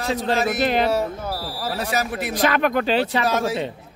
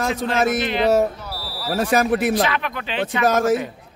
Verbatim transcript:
घनश्यामको टिमलाई